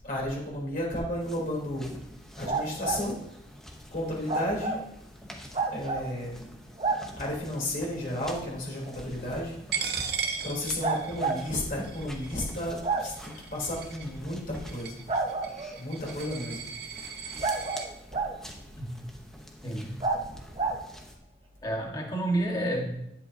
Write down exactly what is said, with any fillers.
A área de economia acaba englobando administração, contabilidade, é, área financeira em geral, que não seja contabilidade. Para você ser um economista, economista, você tem que passar por muita coisa. Muita coisa mesmo. É, a economia é